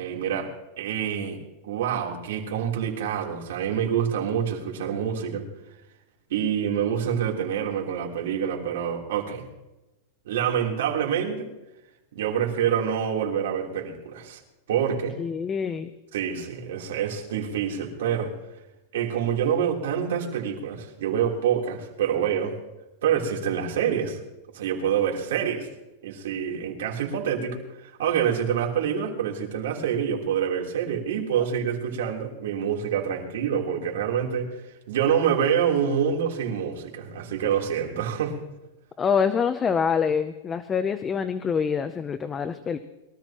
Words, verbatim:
Eh, mira, eh, wow, qué complicado. O sea, a mí me gusta mucho escuchar música y me gusta entretenerme con la película, pero ok. Lamentablemente, yo prefiero no volver a ver películas. Porque, ¿Qué? sí, sí, es, es difícil, pero eh, como yo no veo tantas películas, yo veo pocas, pero veo, pero existen las series. O sea, yo puedo ver series. Y si en caso hipotético, aunque no existen las películas, pero existen las series, yo podré ver series y puedo seguir escuchando mi música tranquilo, porque realmente yo no me veo en un mundo sin música, así que lo siento. Oh, eso no se vale. Las series iban incluidas en el tema de las películas.